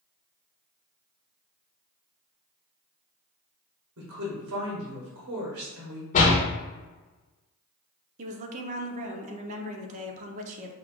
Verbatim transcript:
We couldn't find you, of course, and we He was looking round the room and remembering the day upon which he had